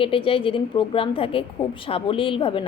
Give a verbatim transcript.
কেটে যায়, যেদিন প্রোগ্রাম থাকে খুব সাবলীলভাবে